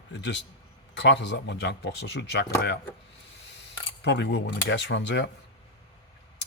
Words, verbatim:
it just clutters up my junk box. I should chuck it out. Probably will when the gas runs out.